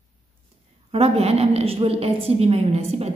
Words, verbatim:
رابعا، أملأ الجدول الآتي بما يناسب.